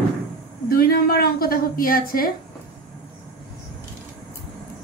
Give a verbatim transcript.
দুই নম্বর অঙ্ক দেখো কি আছে,